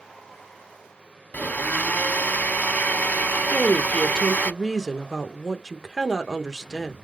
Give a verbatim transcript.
If you attempt to reason about what you cannot understand,